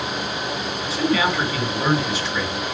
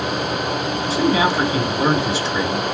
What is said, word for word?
Soon after he had learned his trade,